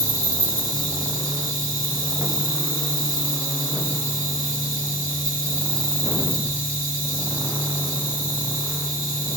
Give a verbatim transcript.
(no speech)